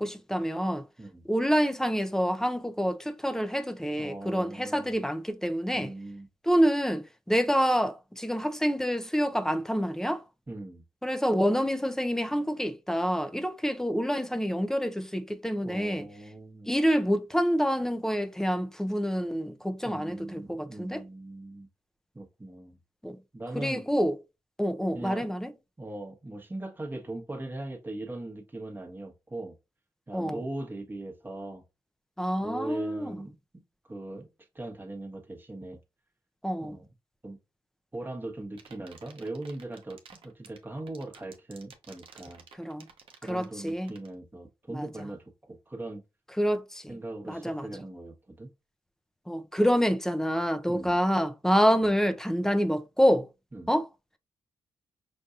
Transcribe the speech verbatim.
싶다면 음. 온라인 상에서 한국어 튜터를 해도 돼. 그런 어, 회사들이 많기 때문에 음, 또는 내가 지금 학생들 수요가 많단 말이야. 음, 그래서 원어민 선생님이 한국에 있다. 이렇게도 온라인 상에 연결해 줄 수 있기 때문에 어, 일을 못 한다는 거에 대한 부분은 걱정 안 해도 될 것 음, 같은데? 음, 그렇구나. 어, 나는, 그리고, 어, 어, 말해, 그냥, 말해. 어, 뭐, 심각하게 돈벌이를 해야겠다 이런 느낌은 아니었고, 그냥 어, 노후 대비해서 아, 올해는 그 직장 다니는 거 대신에, 어, 어, 좀 보람도 좀 느끼면서 외국인들한테 어- 어찌됐건 한국어를 가르치는 거니까 그럼. 보람도 그렇지. 느끼면서 돈도 벌면 맞아. 좋고 그런 그렇지. 생각으로 맞아, 시작하게 맞아. 한 거였거든. 어, 그러면 있잖아. 음, 너가 마음을 단단히 먹고, 음, 어?